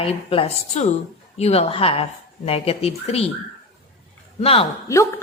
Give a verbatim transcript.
five plus two, you will have negative three. Now, look